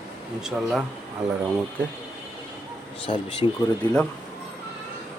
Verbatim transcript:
ইনশাল্লাহ আল্লাহর রহমতে সার্ভিসিং করে দিলাম।